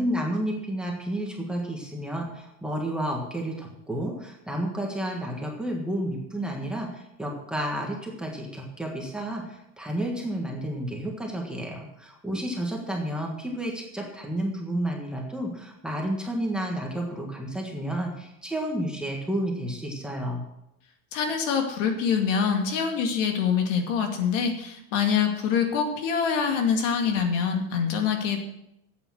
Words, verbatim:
나뭇잎이나 비닐 조각이 있으면 머리와 어깨를 덮고 나뭇가지와 낙엽을 몸 밑뿐 아니라 옆과 아래쪽까지 겹겹이 쌓아 단열층을 만드는 게 효과적이에요. 옷이 젖었다면 피부에 직접 닿는 부분만이라도 마른 천이나 낙엽으로 감싸주면 체온 유지에 도움이 될 수 있어요. 산에서 불을 피우면 체온 유지에 도움이 될 것 같은데, 만약 불을 꼭 피워야 하는 상황이라면 안전하게